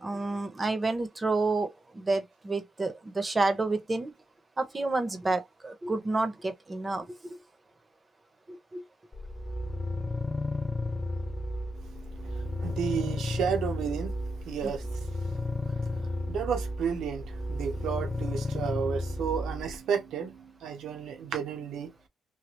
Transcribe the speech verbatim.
Um, I went through that with the, the Shadow Within a few months back. Could not get enough. The Shadow Within, yes, that was brilliant. The plot twists uh, were so unexpected. I genuinely genuinely